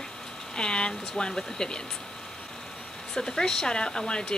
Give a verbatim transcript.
and there's one with amphibians. So the first shout out I want to